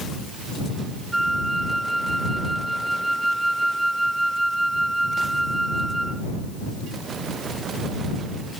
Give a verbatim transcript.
(no speech)